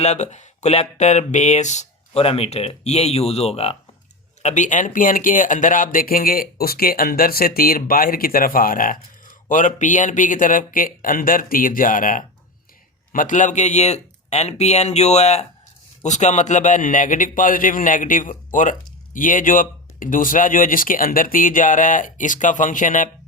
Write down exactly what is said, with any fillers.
मतलब collector, base और ammeter, ये यूज़ होगा। अभी एनपीएन के अंदर आप देखेंगे उसके अंदर से तीर बाहर की तरफ आ रहा है और पीएनपी की तरफ के अंदर तीर जा रहा है, मतलब कि ये एनपीएन जो है उसका मतलब है नेगेटिव पॉजिटिव नेगेटिव, और ये जो दूसरा जो है जिसके अंदर तीर जा रहा है इसका फंक्शन है